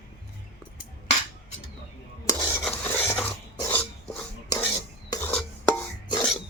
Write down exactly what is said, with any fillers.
(no speech)